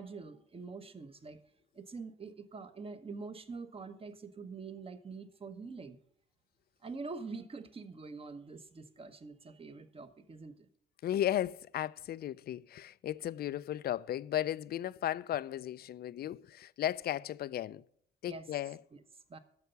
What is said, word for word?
fragile emotions. Like it's in i- i- in an emotional context, it would mean like need for healing. And you know, we could keep going on this discussion. It's a favorite topic, isn't it? Yes, absolutely. It's a beautiful topic, but it's been a fun conversation with you. Let's catch up again. Take care. Yes, yes. Bye.